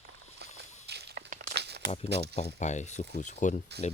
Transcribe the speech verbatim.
พาพี่น้องปองไปสุขุสุคนใน